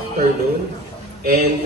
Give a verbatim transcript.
afternoon. And